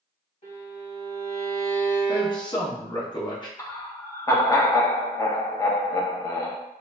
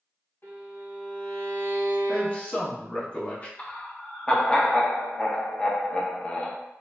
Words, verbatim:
I have some recollection.